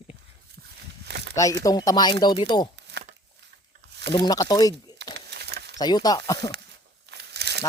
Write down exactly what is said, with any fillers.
Kay itong tamaing daw dito. Anong nakatuig? Sa yuta.